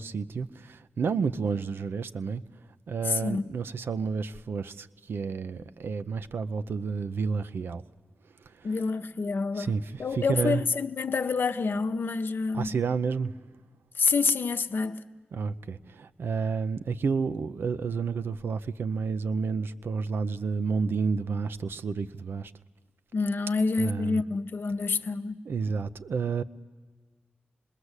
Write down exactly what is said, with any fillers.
sítio, não muito longe do Jerez também. Uh, não sei se alguma vez foste, que é, é mais para a volta de Vila Real. Vila Real. Sim, eu, fica... eu fui recentemente à Vila Real, mas... Uh... À cidade mesmo? Sim, sim, à cidade. Ok. Uh, aquilo, a, a zona que eu estou a falar fica mais ou menos para os lados de Mondim de Basto ou Celurico de Basto. Não, aí já é uh, muito de onde eu estava. Exato. Uh,